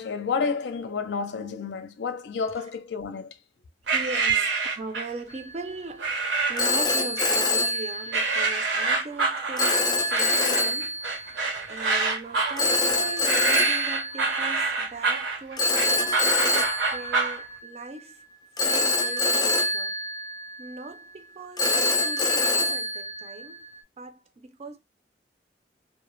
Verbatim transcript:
share. What do you think about nostalgic moments? What's your perspective on it? Yes, uh, well, people love nostalgia because I don't think it's sentimental. And nostalgia is anything that takes us back to a time when life felt very better. Not because we were better at that time, but because